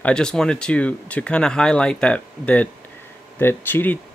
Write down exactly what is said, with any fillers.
I just wanted to to kind of highlight that that that Chidi